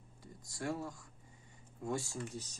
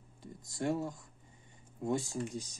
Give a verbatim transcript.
девять целых восемьдесят